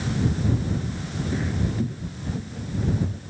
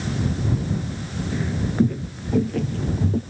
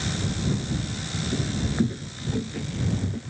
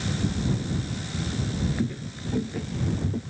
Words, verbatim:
(no speech)